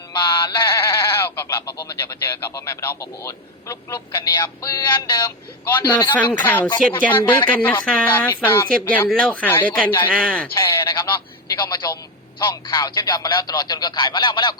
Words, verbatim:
มาแล้วก็กลับมาพบมาเจอมาเจอกับพ่อแม่พี่น้องปอบอุ่นกรุ๊ปกรุ๊ปกันเนี่ยเพื่อนเดิมก่อนมาฟังข่าวเชฟยันด้วยกันนะคะฟังเชฟยันเล่าข่าวด้วยกันค่ะแชร์นะครับเนาะที่เข้ามาชมช่องข่าวเชฟยันมาแล้วตลอดจนเครือข่ายมาแล้วมาแล้ว